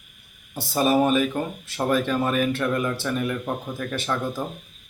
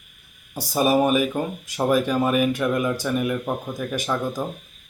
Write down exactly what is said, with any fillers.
আসসালামু আলাইকুম, সবাইকে আমার এন ট্রাভেলার চ্যানেলের পক্ষ থেকে স্বাগত।